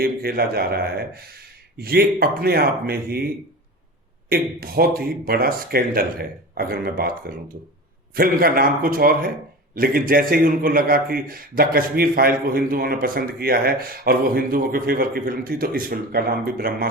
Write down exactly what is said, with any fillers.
Game खेला जा रहा है, ये अपने आप में ही एक बहुत ही बड़ा स्कैंडल है। अगर मैं बात करूं तो फिल्म का नाम कुछ और है, लेकिन जैसे ही उनको लगा कि द कश्मीर फाइल को हिंदुओं ने पसंद किया है और वो हिंदुओं के फेवर की फिल्म थी, तो इस फिल्म का नाम भी ब्रह्मा